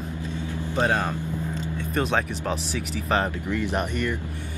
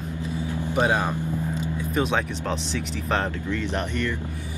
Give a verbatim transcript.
But um, it feels like it's about sixty-five degrees out here.